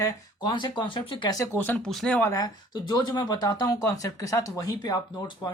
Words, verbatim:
है, कौन से कॉन्सेप्ट से कैसे क्वेश्चन पूछने वाला है, तो जो जो मैं बताता हूँ कॉन्सेप्ट के साथ वहीं पे आप नोट्स